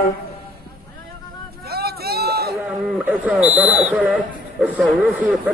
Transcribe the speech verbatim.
Ayam Eko Bapak Soleh Solusi